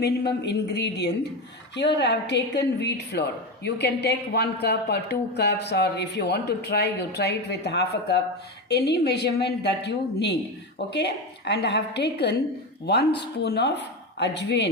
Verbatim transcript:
minimum ingredient. Here I have taken wheat flour. You can take one cup or two cups, or if you want to try, you try it with half a cup, any measurement that you need. Okay, and I have taken one spoon of ajwain.